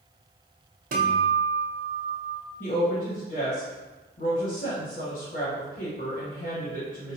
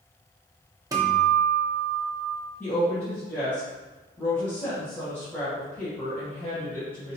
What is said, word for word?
He opened his desk, wrote a sentence on a scrap of paper, and handed it to